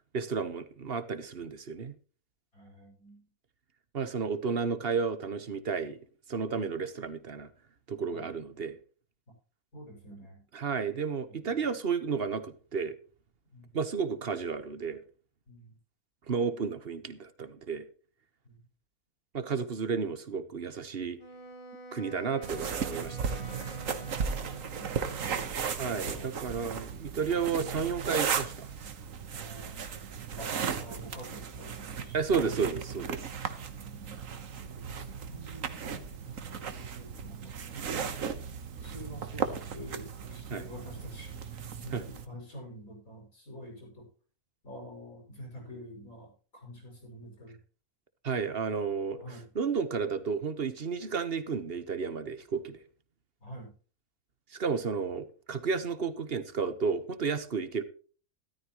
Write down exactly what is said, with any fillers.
レストランも、まあ、あったりするんですよね。うん。まあ、その大人の会話を楽しみたい、そのためのレストランみたいなところがあるので、あ、そうですよね。はい。でも、イタリアはそういうのがなくって、うん。まあ、すごくカジュアルで、うん。まあ、オープンな雰囲気だったので、うん。まあ、家族連れにもすごく優しい国だなって私は思いました。そうですね。はい。だから、イタリアはさん、よんかい行きました。ああ、ご家族と一え、緒に。そうです、そうです、そうです。普通はそう、普通で、普通にはい。私たち、はい。ファッションとか、すごいちょっと、ああ、贅沢な感じがするんですけど、はい。あの、はい、ロンドンからだと、本当いち、にじかんで行くんで、イタリアまで飛行機で。はい、しかも、その、格安の航空券使うと、本当安く行ける。